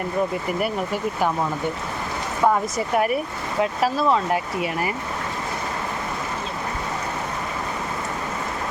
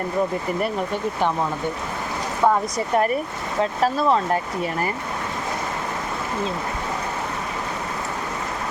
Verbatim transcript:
ഡെൻഡ്രോബിയത്തിൻ്റെ നിങ്ങൾക്ക് കിട്ടാൻ പോണത്. അപ്പോൾ ആവശ്യക്കാർ പെട്ടെന്ന് കോണ്ടാക്ട് ചെയ്യണേ.